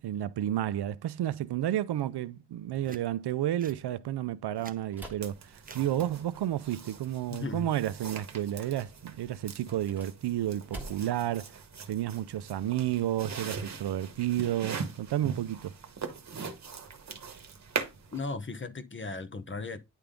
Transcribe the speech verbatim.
en la primaria. Después en la secundaria como que medio levanté vuelo y ya después no me paraba nadie. Pero digo, vos, vos cómo fuiste, cómo, cómo eras en la escuela, eras, eras el chico divertido, el popular, tenías muchos amigos, eras extrovertido, contame un poquito. No, fíjate que al contrario